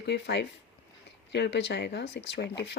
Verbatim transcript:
कोई five real पे जाएगा, सिक्स ट्वेंटी फाइव